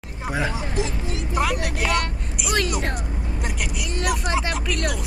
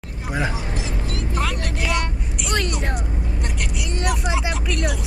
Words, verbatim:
Guarda. Tranne che a Ello, perché Ello fa da pilota.